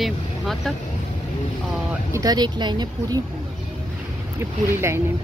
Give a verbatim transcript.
वहाँ तक। और इधर एक लाइन है पूरी, ये पूरी लाइन है।